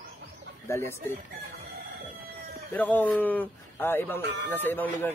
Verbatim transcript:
Dahlia Street. Pero kung uh, ibang nasa ibang lugar